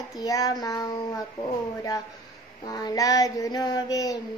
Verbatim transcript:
قياما وقودا وعلى جنوبهم